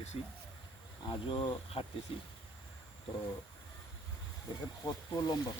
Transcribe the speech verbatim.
আজও খাটতেছি। তো দেখেন কত লম্বা